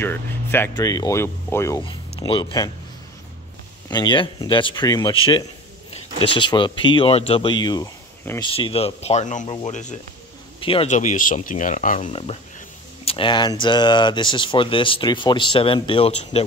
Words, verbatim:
your factory oil oil oil pan. And yeah, that's pretty much it. This is for the P R W. Let me see the part number. What is it? P R W something. I don't, I don't remember. And uh, this is for this three forty-seven build that